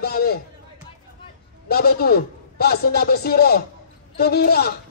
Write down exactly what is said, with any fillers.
Number two, pass to number zero, Tumira.